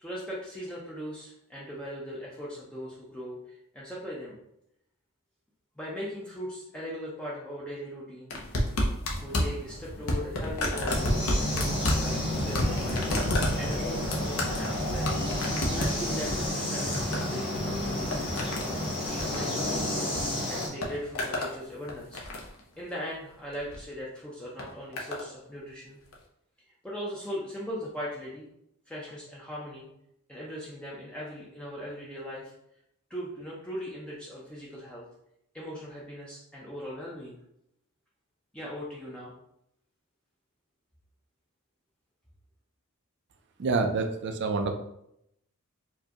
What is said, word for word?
to respect seasonal produce and to value the efforts of those who grow and supply them. By making fruits a regular part of our daily routine, we take a step toward a healthy and be grateful for nature's abundance. In the end, I like to say that fruits are not only sources of nutrition, but also so- symbols of vitality, freshness, and harmony, and embracing them in every in our everyday life to you know, truly enrich our physical health, emotional happiness, and overall well-being. Yeah, over to you now. Yeah, that's that's a wonderful